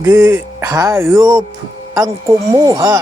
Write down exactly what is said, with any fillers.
Gihayop ang kumuha